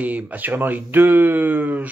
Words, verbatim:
Et assurément les deux